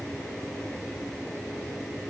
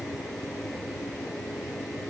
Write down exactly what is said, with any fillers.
(no speech)